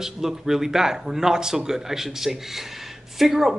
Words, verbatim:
look really bad, or not so good, I should say. Figure out